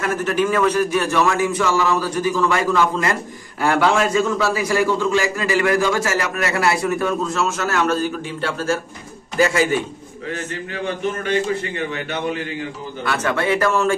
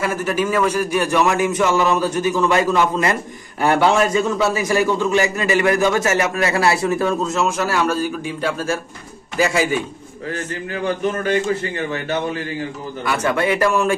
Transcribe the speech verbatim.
এখানে দুইটা ডিম নিয়ে বসে জমা ডিম সহ আল্লাহর রহমতে যদি কোনো ভাই কোনো আপু নেন বাংলাদেশ যে কোনো প্রান্তে ইনশাআল্লাহ এই কবুতরগুলো একদিনে ডেলিভারি দেওয়া হবে। চাইলে আপনারা এখানে আইসো নিতে পারেন, কোনো সমস্যা নেই। আমরা যদি একটু ডিমটা আপনাদের দেখাই দেই। আচ্ছা ভাই এটা